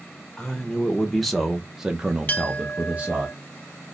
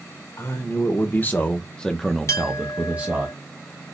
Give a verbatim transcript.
"I knew it would be so," said Colonel Talbot, with a sigh.